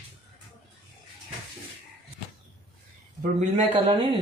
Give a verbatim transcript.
ఇప్పుడు మిల్ మేకర్లని